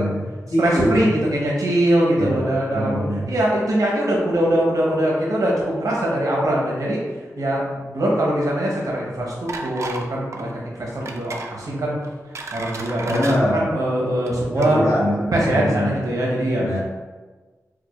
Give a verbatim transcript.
Stress free gitu, kayaknya chill gitu udah dalam iya itunya aja udah udah udah udah udah kita udah cukup kerasa dari awal dan jadi ya belum kalau di sananya secara infrastruktur kan banyak investor juga asing kan orang juga ada kan uh, uh, sebuah P E S ya di sana gitu ya jadi ya